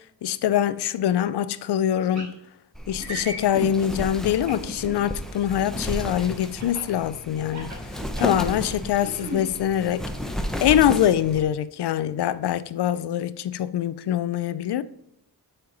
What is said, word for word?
İşte ben şu dönem aç kalıyorum. İşte şeker yemeyeceğim değil ama kişinin artık bunu hayat şeyi haline getirmesi lazım yani. Tamamen şekersiz beslenerek, en aza indirerek yani der, belki bazıları için çok mümkün olmayabilir.